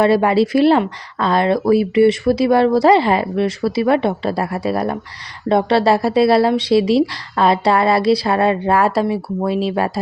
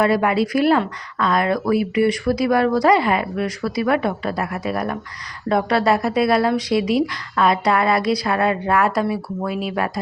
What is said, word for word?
পরে বাড়ি ফিরলাম। আর ওই বৃহস্পতিবার বোধহয়, হ্যাঁ বৃহস্পতিবার ডক্টর দেখাতে গেলাম ডক্টর দেখাতে গেলাম সেদিন। আর তার আগে সারা রাত আমি ঘুমোইনি ব্যথা